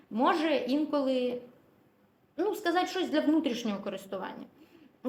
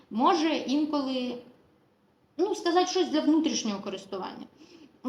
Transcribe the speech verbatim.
може інколи, ну, сказати щось для внутрішнього користування.